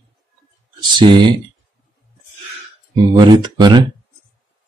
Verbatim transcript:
से वृत्त पर